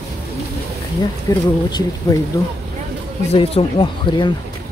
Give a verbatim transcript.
Я в первую очередь пойду за яйцом. О, хрен.